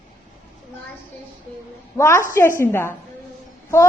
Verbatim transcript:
Wash చేసిందా?